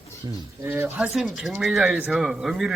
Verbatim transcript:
음. 예, 화순 경매장에서 어미를